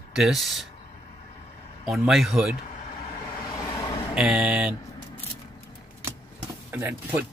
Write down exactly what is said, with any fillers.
this on my hood and and then put